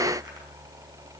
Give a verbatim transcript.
(no speech)